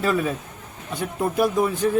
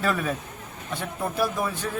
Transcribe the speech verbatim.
ठेवलेले आहेत. असे टोटल दोनशे